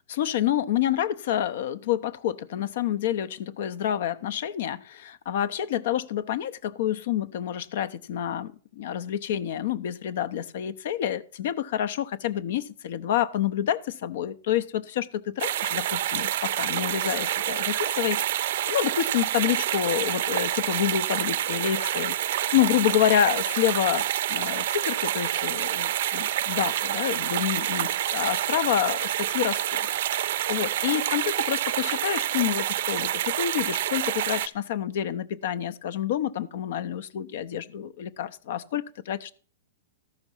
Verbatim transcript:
Слушай, ну, мне нравится, э, твой подход. Это на самом деле очень такое здравое отношение. А вообще для того, чтобы понять, какую сумму ты можешь тратить на, а, развлечения, ну, без вреда для своей цели, тебе бы хорошо хотя бы месяц или два понаблюдать за собой. То есть вот все, что ты тратишь, допустим, вот пока не урезая себя, записывай. Ну, допустим, в табличку, вот, э, типа Google табличку или Excel. Ну, грубо говоря, слева, э, циферки, то есть, э, м, дата, да, дни месяца, а справа статьи расходов. Вот. И в конце ты просто посчитаешь сумму в этих столбиках, и ты увидишь, сколько ты тратишь на самом деле на питание, скажем, дома, там, коммунальные услуги, одежду, лекарства, а сколько ты тратишь